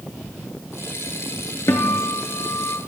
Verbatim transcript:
(no speech)